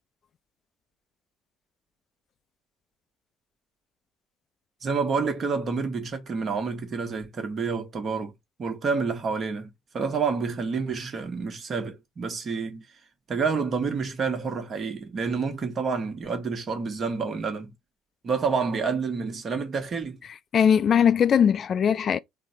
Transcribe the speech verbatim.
زي ما بقول لك كده، الضمير بيتشكل من عوامل كتيرة زي التربية والتجارب والقيم اللي حوالينا، فده طبعا بيخليه مش مش ثابت. بس تجاهل الضمير مش فعل حر حقيقي، لأنه ممكن طبعا يؤدي للشعور بالذنب أو الندم. ده طبعا بيقلل من السلام الداخلي. يعني معنى كده إن الحرية الحقيقية